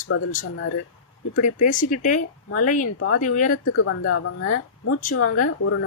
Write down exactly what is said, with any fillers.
பதில் சொன்னாரு. இப்படி பேசிக்கிட்டே மலையின் பாதி உயரத்துக்கு வந்த அவங்க மூச்சு வாங்க ஒரு